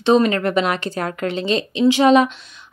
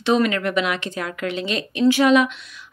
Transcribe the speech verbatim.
दो मिनट में बना के तैयार कर लेंगे इंशाल्लाह।